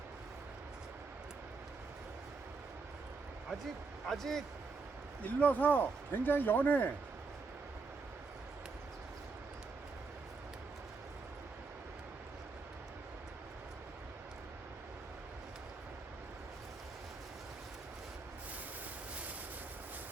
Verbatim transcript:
아직 아직 일러서 굉장히 연해.